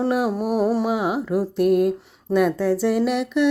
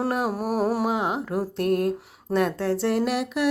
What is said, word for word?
Namo మారుతే నత Janaka